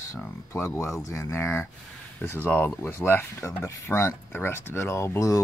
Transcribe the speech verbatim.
some plug welds in there. This is all that was left of the front. The rest of it all blew